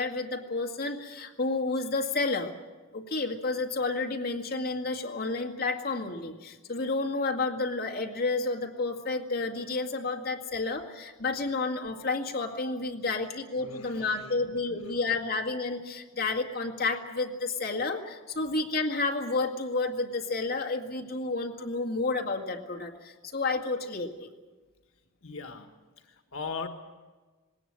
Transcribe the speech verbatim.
with the person who who's the seller. Okay, because it's already mentioned in the sh- online platform only, so we don't know about the lo- address or the perfect uh, details about that seller. But in on offline shopping, we directly go to the market, we we are having an direct contact with the seller, so we can have a word to word with the seller if we do want to know more about that product. So I totally agree. Yeah. Or